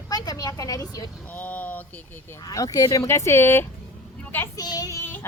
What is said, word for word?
Depan kami akan ada C O D. Oh, okey okey okey. Okey, terima kasih. Terima kasih.